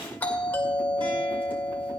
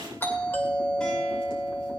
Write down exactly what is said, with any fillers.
(no speech)